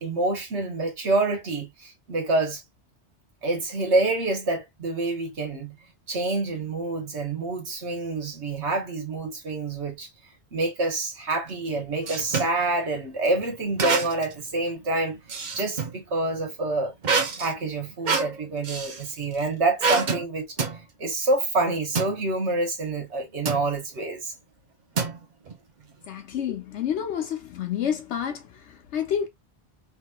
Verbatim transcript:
emotional maturity, because it's hilarious that the way we can change in moods and mood swings. We have these mood swings which make us happy and make us sad and everything going on at the same time, just because of a package of food that we're going to receive. And that's something which is so funny, so humorous in in all its ways. Exactly. And you know what's the funniest part? I think